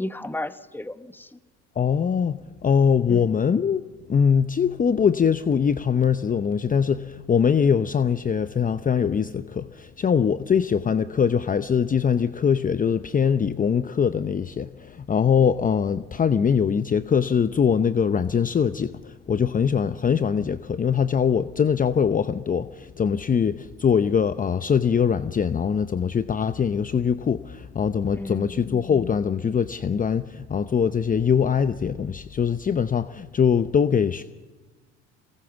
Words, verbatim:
e-commerce 这种东西。哦哦，我嗯们嗯几乎不接触 e-commerce 这种东西，但是我们也有上一些非常非常有意思的课。像我最喜欢的课就还是计算机科学，就是偏理工科的那一些。然后呃，它里面有一节课是做那个软件设计的，我就很喜欢很喜欢那节课，因为他教我真的教会我很多，怎么去做一个呃设计一个软件，然后呢怎么去搭建一个数据库，然后怎么怎么去做后端，怎么去做前端，然后做这些 U I 的这些东西，就是基本上就都给